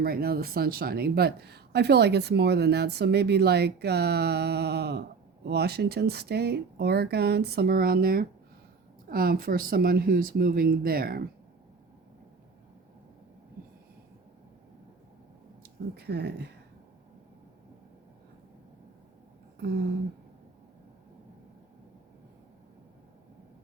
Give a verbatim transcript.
Right now the sun's shining, but I feel like it's more than that. So maybe like uh, Washington State, Oregon, somewhere around there, um, for someone who's moving there. Okay. Um,